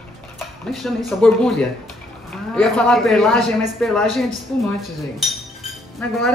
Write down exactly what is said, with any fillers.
Como é que chama isso? A borbulha. Ah, eu ia falar perlagem, mas perlagem é de espumante, gente. Agora